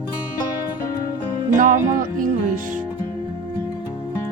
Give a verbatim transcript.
Normal English.